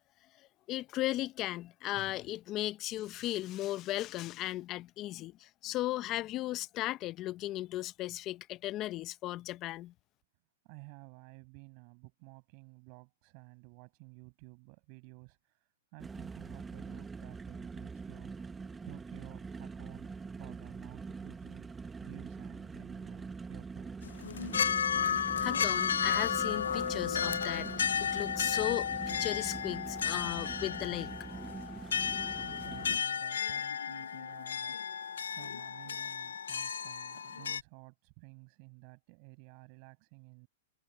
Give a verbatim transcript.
It really can. Uh, it makes you feel more welcome and at easy. So, have you started looking into specific itineraries for Japan? I have. I've been uh, bookmarking blogs and watching YouTube uh, videos. I'm thinking of a road trip to Tokyo alone for the mountain views and temples. Hakon, I have seen pictures of that. It looks so picturesque uh, with the lake. Yes, and uh, apparently there are uh, some amazing onsen. Those hot springs in that area are relaxing in.